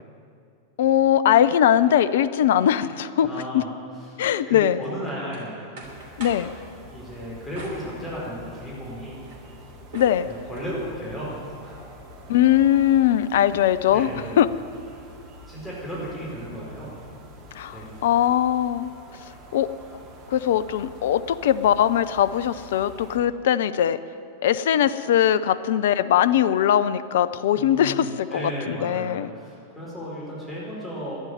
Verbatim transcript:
어 알긴 아는데 읽진 않았죠. 근데 아. 그 네. 어느 날 네. 이제 그레고리 장자가 되는 주인공이 네. 그 벌레로 바뀌어요. 음. 알죠, 알죠. 네. 진짜 그런 느낌이 드는 거예요. 네. 아. 어 그래서 좀 어떻게 마음을 잡으셨어요? 또 그때는 이제 SNS 같은 데 많이 올라오니까 더 음. 힘드셨을 것 예. 맞아요. 같은데. 그래서 일단 제일 먼저